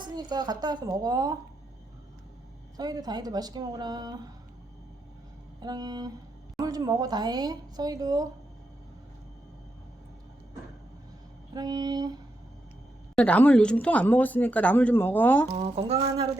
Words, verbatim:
왔으니까 갔다 와서 먹어. 서희도 다희도 맛있게 먹어라. 사랑해. 물 좀 먹어 다희. 서희도 사랑해. 나물 요즘 통 안 먹었으니까 나물 좀 먹어. 어, 건강한 하루 되